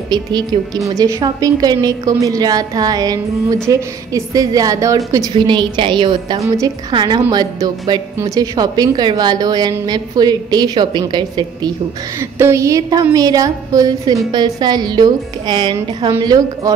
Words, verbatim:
भी थी क्योंकि मुझे शॉपिंग करने को मिल रहा था एंड मुझे इससे ज़्यादा और कुछ भी नहीं चाहिए होता। मुझे खाना मत दो बट मुझे शॉपिंग करवा लो एंड मैं फुल डे शॉपिंग कर सकती हूँ। तो ये था मेरा फुल सिंपल सा लुक एंड हम लोग